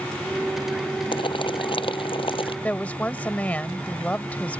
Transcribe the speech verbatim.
There was once a man who loved his